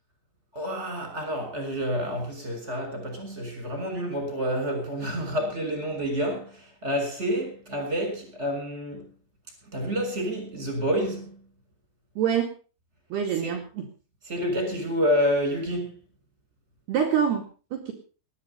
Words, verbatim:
Ouah! Alors, je en plus, heu, ça, tu pas de chance, je suis vraiment nul moi pour, heu, pour me rappeler les noms des gars. Heu, c'est avec, hem, tu vu la série The Boys? Ouais, ouais, j'aime C'est bien. c'est le gars qui joue, heu, Yugi. D'accord, OK.